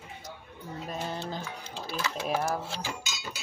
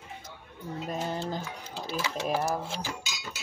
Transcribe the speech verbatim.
And then we have